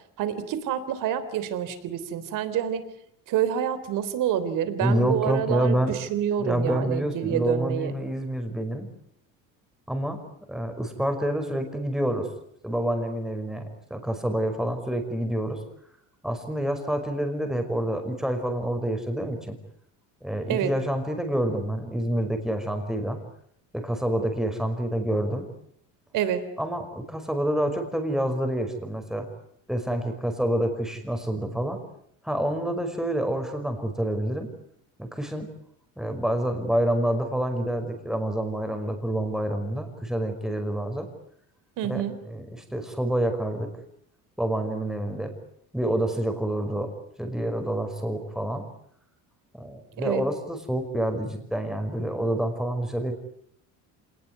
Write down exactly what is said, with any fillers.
Hani iki farklı hayat yaşamış gibisin. Sence hani köy hayatı nasıl olabilir? Ben bu Yok yok ya, aralar ben düşünüyorum ya ben yani biliyorsun geriye doğma büyüme dönmeyi. İzmir benim. Ama e, Isparta'ya da sürekli gidiyoruz. İşte babaannemin evine, işte kasabaya falan sürekli gidiyoruz. Aslında yaz tatillerinde de hep orada üç ay falan orada yaşadığım için e, iki Evet. yaşantıyı da gördüm ben. İzmir'deki yaşantıyı da ve kasabadaki yaşantıyı da gördüm. Evet. Ama kasabada daha çok tabii yazları yaşadım. Mesela desen ki kasabada kış nasıldı falan. Ha onda da şöyle, or şuradan kurtarabilirim. Kışın e, bazen bayramlarda falan giderdik. Ramazan bayramında, Kurban bayramında. Kışa denk gelirdi bazen. Hı Ve hı. e, işte soba yakardık babaannemin evinde. Bir oda sıcak olurdu. İşte diğer odalar soğuk falan. Ve Evet. orası da soğuk bir yerdi cidden yani. Böyle odadan falan dışarı